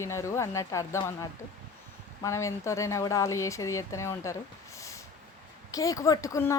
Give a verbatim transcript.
తినరు అన్నట్టు అర్థం అన్నట్టు. మనం ఎంతరైనా కూడా వాళ్ళు చేసేది చేస్తూనే ఉంటారు. కేక్ పట్టుకున్నా